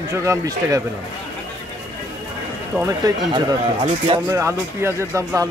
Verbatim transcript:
তিনশো গ্রাম বিশ টাকায় পেলাম, তো অনেকটাই কমছে। আলু আলু পেঁয়াজের দাম